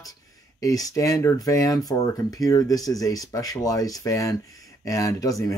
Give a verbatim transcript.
a standard fan for a computer. This is a specialized fan, and it doesn't even